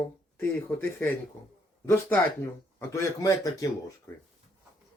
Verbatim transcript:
Тихо, тихенько. Достатньо. А то як мед, так і ложкою.